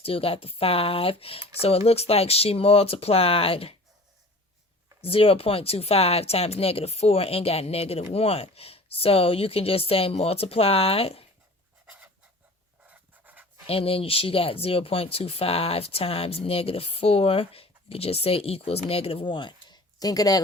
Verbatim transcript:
Still got the five. So it looks like she multiplied zero point two five times negative four and got negative one. So you can just say multiplied. And then she got zero point two five times negative four. You could just say equals negative one. Think of that